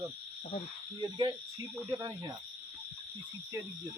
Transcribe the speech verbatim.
এখন তুই এদিকে ছিপ উঠে টানিস না, তুই ছিপটা এদিক দিয়ে